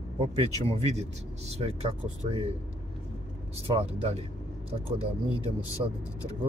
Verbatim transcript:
opet ćemo vidjeti sve kako stoje stvari dalje. Tako da mi idemo sad do trgovine.